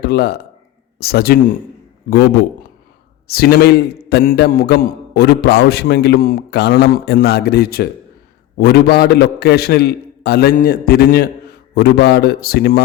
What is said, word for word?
ആയിട്ടുള്ള സജിൻ ഗോപു സിനിമയിൽ തൻ്റെ മുഖം ഒരു പ്രാവശ്യമെങ്കിലും കാണണം എന്നാഗ്രഹിച്ച് ഒരുപാട് ലൊക്കേഷനിൽ അലഞ്ഞ് തിരിഞ്ഞ് ഒരുപാട് സിനിമ